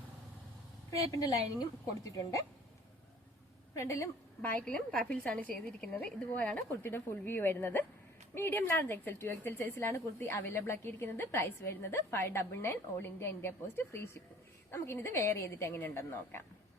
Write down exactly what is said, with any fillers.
ക്രേപ്പിന്റെ ലൈനിങ്ങും കൊടുത്തിട്ടുണ്ട്. ഫ്രണ്ടിലും ബാക്കിലും ടഫിൽസ് ആണ് ചെയ്തിരിക്കുന്നത്. ഇതുപോലെയാണ് കുർത്തിയുടെ ഫുൾ വ്യൂ വരുന്നത്. Medium large XL to Excel സൈസിലാണ് കുർത്തി അവൈലബിൾ ആക്കിയിരിക്കുന്നത്. പ്രൈസ് വരുന്നത് five double nine all India India post free ship. നമുക്കിനി ഇത് വെയർ ചെയ്തിട്ട് എങ്ങനെയുണ്ടെന്ന് നോക്കാം.